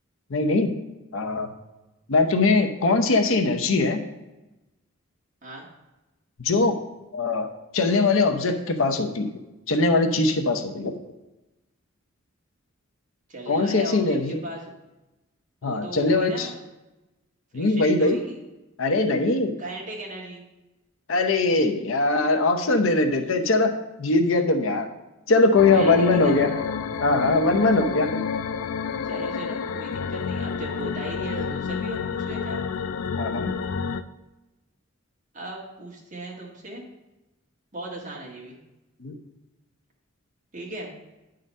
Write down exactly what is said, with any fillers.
नहीं नहीं, अ, मैं तुम्हें कौन सी ऐसी एनर्जी है हाँ। जो अ, चलने वाले ऑब्जेक्ट के पास होती है, चलने वाले चीज के पास होती है? चलने कौन सी वाले ऐसी ऑब्जेक्ट के एनर्जी? पास। वो हाँ, तो चलने वो है वाले ना, च- हम्म, फ्रिक्शन वही ही वही। होगी। अरे नहीं। Kinetic energy. अरे यार, ऑप्शन देने देते, चलो। जीत गए तुम यार। चलो कोई ना, मैं वन वन हो जीता। गया। हाँ हाँ, वन वन हो गया। चलो चलो, कोई दिक्कत नहीं, अब जब बता ही दिया तो तुमसे भी अब पूछ लेते हैं। हाँ हाँ। अब पूछते हैं तुमसे। बहुत आसान है ये भी। हम्म, ठीक है।